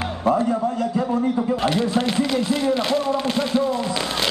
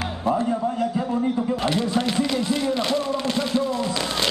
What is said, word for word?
Vaya, vaya, qué bonito, qué... Ahí está, y sigue, y sigue la pólvora, muchachos.